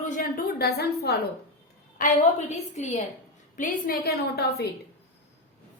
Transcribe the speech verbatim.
Conclusion two doesn't follow. I hope it is clear. Please make a note of it.